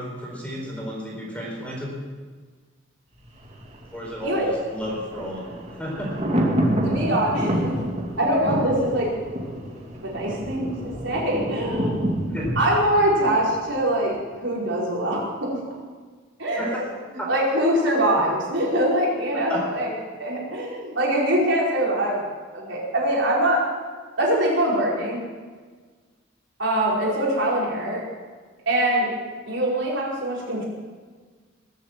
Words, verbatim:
from seeds and the ones that you transplanted? Or is it all you love for all of them? To be honest, I don't know if this is like the nice thing to say. I'm more attached to like who does well. Like who survives. Like, you know, like, like if you can't survive, okay. I mean, I'm not, that's the thing about learning. Um, it's so trial and error. And you only have so much control.